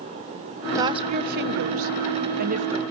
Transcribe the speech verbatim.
Clasp your fingers, and if the